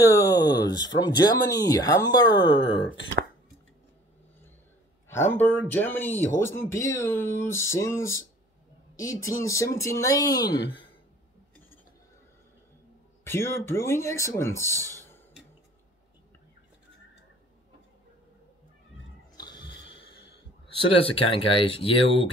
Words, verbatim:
From Germany, Hamburg. Hamburg, Germany, hosting beers since eighteen seventy-nine. Pure brewing excellence. So there's the can, guys. Yo.